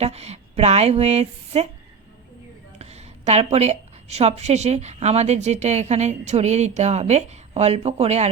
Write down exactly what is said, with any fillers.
অনেকটা প্রায় হয়ে এসছে। তারপরে সবশেষে আমাদের যেটা এখানে ছড়িয়ে দিতে হবে অল্প করে আর